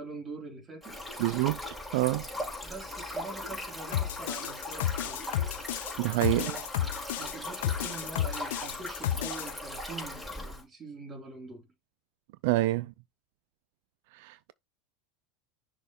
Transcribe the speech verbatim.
بالون دور اللي فات بالظبط اه بس الصراحه ما كانش موضوع اثر على المستوى. دي حقيقة ما تقدرش تقول ان هو هيخش في اول ثلاثين السيزون ده بالون دور. ايوه